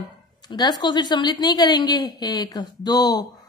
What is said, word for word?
दस को फिर सम्मिलित नहीं करेंगे, एक दो